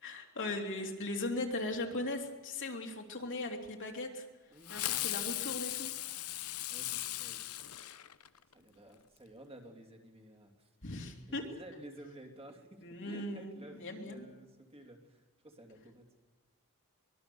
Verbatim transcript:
Ouais, les, les omelettes à la japonaise, tu sais, où ils font tourner avec les baguettes. Et ensuite, c'est la retourne et tout. Ouais, c'est c'est ça, oui. Ça, il y en a, ça, il y en a dans les animés, hein. Ils les aiment, les omelettes, hein. Avec la Mmh, miam vie miam. euh, sautée, là. Je crois que c'est à la tomate.